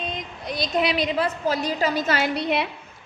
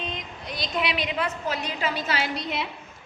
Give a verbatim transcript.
एक है मेरे पास पॉलीएटॉमिक आयन भी है,